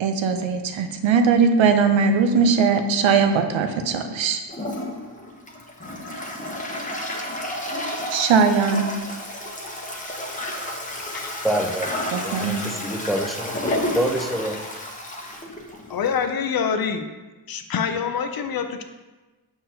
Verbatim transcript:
اجازه چت ندارید. با اعلام روز میشه شایان با طرف چالش. شایان بله بله کسی چالش چالش آقای علی یاری پیامایی که میاد تو